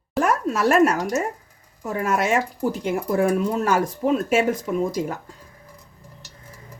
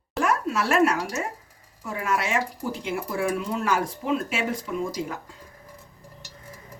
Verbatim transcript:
நல்லெண்ணெய் வந்து ஒரு நிறையா ஊற்றிக்கங்க. ஒரு மூணு நாலு ஸ்பூன் டேபிள் ஸ்பூன் ஊற்றிக்கலாம்.